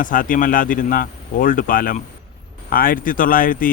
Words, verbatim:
സാധ്യമല്ലാതിരുന്ന old പാലം. ആയിരത്തി തൊള്ളായിരത്തി